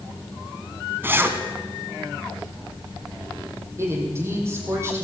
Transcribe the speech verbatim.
It indeed scorches